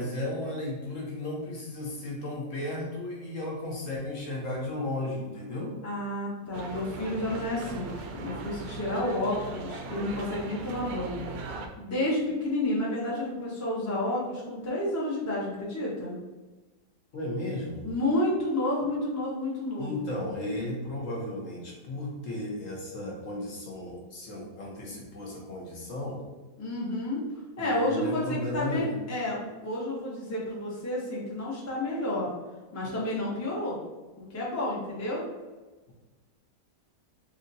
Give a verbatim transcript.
Mas é uma leitura que não precisa ser tão perto e ela consegue enxergar de longe, entendeu? Ah, tá. Meu filho já não é assim. Meu filho, se tirar o óculos, ele não consegue nem tomar banho. Desde pequenininho. Na verdade, ele começou a usar óculos com três anos de idade, acredita? Não é mesmo? Muito novo, muito novo, muito novo. Então, ele provavelmente, por ter essa condição, se an- antecipou essa condição, Uhum. É, hoje eu não não é vou dizer que está problema me... nenhum. É, hoje eu vou dizer para você assim que não está melhor, mas também não piorou, o que é bom, entendeu?